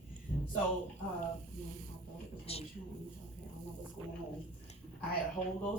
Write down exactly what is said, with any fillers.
So, uh, you know, I thought it was gonna change, okay, I don't know what's going on. I had a whole little